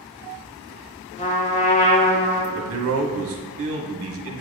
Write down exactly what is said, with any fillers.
But the road was filled with these